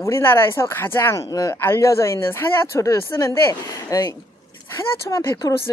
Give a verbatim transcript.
우리나라에서 가장 알려져 있는 산야초를 쓰는데 산야초만 백 퍼센트 쓸